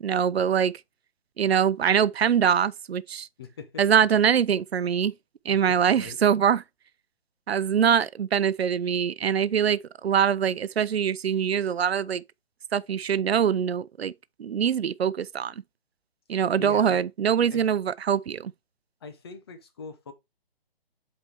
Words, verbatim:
know, but like, you know, I know PEMDAS, which has not done anything for me in my life so far, has not benefited me. And I feel like a lot of like, especially your senior years, a lot of like stuff you should know, know like needs to be focused on. You know, adulthood. Yeah. Nobody's gonna help you. I think like school fo-